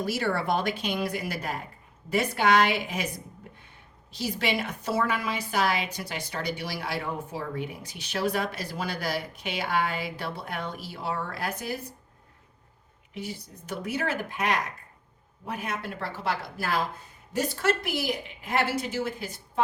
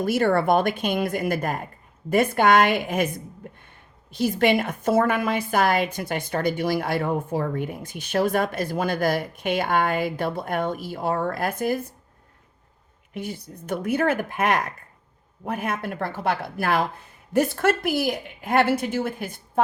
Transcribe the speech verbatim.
leader of all the kings in the deck. This guy has, he's been a thorn on my side since I started doing Idaho four readings. He shows up as one of the K I L L E R S's. He's the leader of the pack. What happened to Brent Kobach? Now, this could be having to do with his